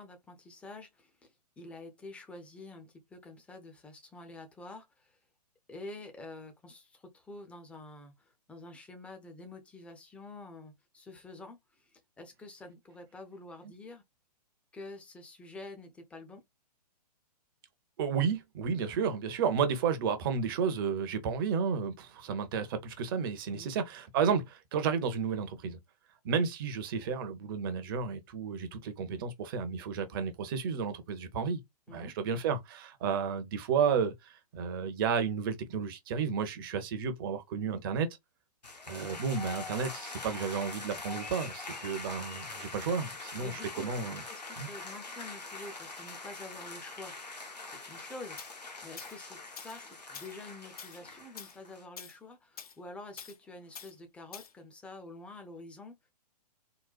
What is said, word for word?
d'apprentissage, il a été choisi un petit peu comme ça de façon aléatoire et heu, qu'on se retrouve dans un dans un schéma de démotivation, heu, ce faisant, est-ce que ça ne pourrait pas vouloir Ouais. dire que ce sujet n'était pas le bon? Oh oui, oui, bien sûr, bien sûr. Moi, des fois, je dois apprendre des choses, heu, j'ai pas envie, hein, heu, ça m'intéresse pas plus que ça, mais c'est Mmh. nécessaire. Par exemple, quand j'arrive dans une nouvelle entreprise, même si je sais faire le boulot de manager et tout, j'ai toutes les compétences pour faire, mais il faut que j'apprenne les processus de l'entreprise, j'ai pas envie. Bah, Ouais. je dois bien le faire. Heu, des fois, heu heu, il y a une nouvelle technologie qui arrive. Moi, je suis je suis assez vieux pour avoir connu internet. Heu, bon, bah, internet, c'est pas que j'avais envie de l'apprendre ou pas, c'est que, ben, j'ai pas le choix. Sinon, Mais je fais comment, justement, heu? qu'est-ce qui te maintient motivé? Parce que ne pas avoir le choix, c'est une chose, mais est-ce que c'est ça, c'est déjà une motivation de ne pas avoir le choix? Ou alors est-ce que tu as une espèce de carotte comme ça au loin, à l'horizon?